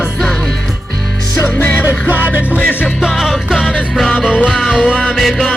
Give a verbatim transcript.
Що не виходить лише в того, хто не спробував.